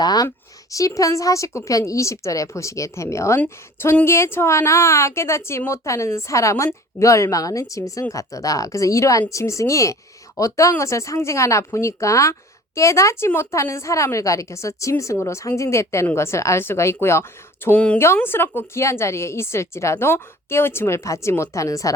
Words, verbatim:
다음 시편 사십구 편 이십 절에 보시게 되면 존귀에 처하나 깨닫지 못하는 사람은 멸망하는 짐승 같도다. 그래서 이러한 짐승이 어떠한 것을 상징하나 보니까 깨닫지 못하는 사람을 가리켜서 짐승으로 상징됐다는 것을 알 수가 있고요. 존경스럽고 귀한 자리에 있을지라도 깨우침을 받지 못하는 사람